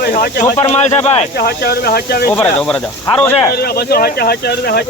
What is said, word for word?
Super માલ છે ભાઈ. ઉભા રહેજો ઉભા રહેજો. સારું છે.